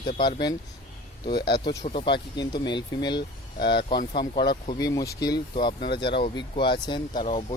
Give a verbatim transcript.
করতে পারবেন। তো এত ছোট পাখি কিন্তু মেল ফিমেল কনফার্ম করা খুবই মুশকিল। তো আপনারা যারা অভিজ্ঞ আছেন তারা অবশ্যই